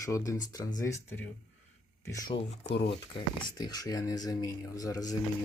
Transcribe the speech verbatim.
що один з транзисторів пішов коротко із тих, що я не замінював. Зараз заміню